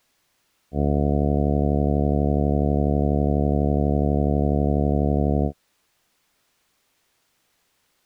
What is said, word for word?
(no speech)